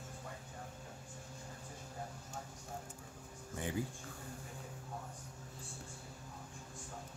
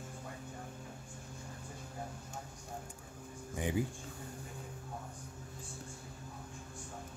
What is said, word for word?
Maybe.